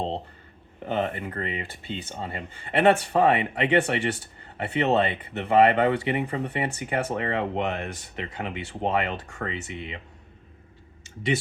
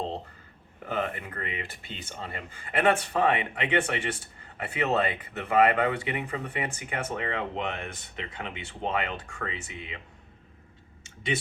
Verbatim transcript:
uh, engraved piece on him. And that's fine. I guess I just, I feel like the vibe I was getting from the Fantasy Castle era was they're kind of these wild, crazy,